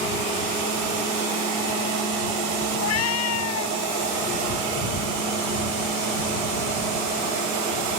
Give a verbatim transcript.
(no speech)